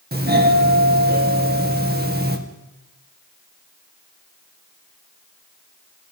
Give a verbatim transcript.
(no speech)